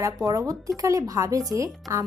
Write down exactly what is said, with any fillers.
তারা পরবর্তীকালে ভাবে যে